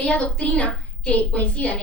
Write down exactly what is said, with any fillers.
aquella doctrina que coincida en